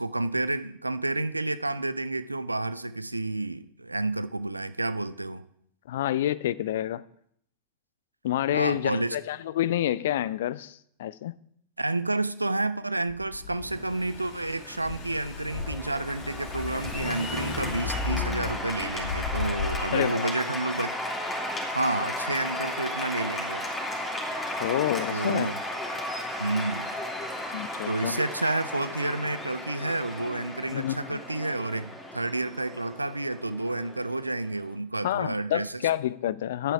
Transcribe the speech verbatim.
उसको comparing comparing के लिए काम दे देंगे, क्यों बाहर से किसी एंकर को बुलाए, क्या बोलते हो? हाँ ये ठीक रहेगा। तुम्हारे हाँ जान पॉलिस पहचान का कोई नहीं है क्या एंकर्स ऐसे? एंकर्स तो हैं, पर एंकर्स कम से कम नहीं तो एक शाम की एवरेज तीन चार घंटे का तो करते ही हैं। अरे वाह। जैसे मैं, हाँ इसके अलावा तो कोई नहीं है। ओ ऐसा है। हम्म। चलो। इससे अच्छा है, बहुत देर में बनती है, मतलब एक एपिसोड में बनती है, और एक थर्ड ईयर का एक लड़का भी है, तो वो एंकर हो जाएंगे, उनका हाँ थोड़ा तब क्या ड्रेसेस। दिक्कत है, हाँ